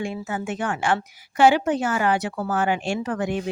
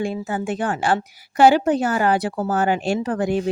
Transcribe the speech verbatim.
தந்தையான கருப்பையா ராஜகுமாரன் என்பவரே